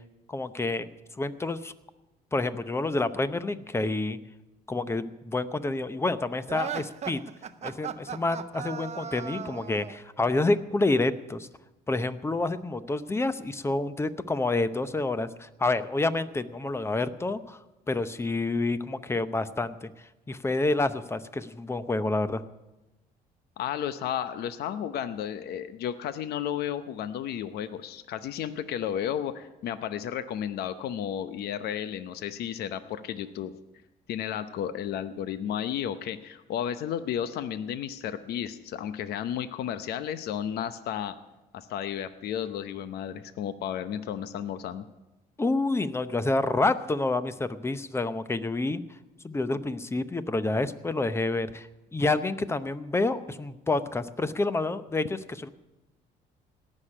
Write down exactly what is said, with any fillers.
como que suben todos, por ejemplo, yo veo los de la Premier League, que hay como que buen contenido. Y bueno, también está Speed. Ese, ese man hace buen contenido, como que a veces hace cule directos. Por ejemplo, hace como dos días hizo un directo como de doce horas. A ver, obviamente no me lo voy a ver todo, pero sí vi como que bastante. Y fue de Last of Us, que es un buen juego, la verdad. Ah, lo estaba, lo estaba jugando. eh, eh, Yo casi no lo veo jugando videojuegos. Casi siempre que lo veo me aparece recomendado como I R L. No sé si será porque YouTube tiene el, algo- el algoritmo ahí o qué. O a veces los videos también de míster Beast, aunque sean muy comerciales, son hasta, hasta divertidos los madres, como para ver mientras uno está almorzando. Uy, no, yo hace rato no veo a míster Beast, o sea, como que yo vi sus videos del principio, pero ya después lo dejé de ver. Y alguien que también veo es un podcast, pero es que lo malo de ellos es que son